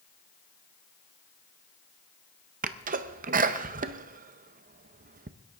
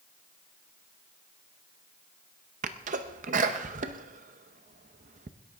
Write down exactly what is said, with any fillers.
(no speech)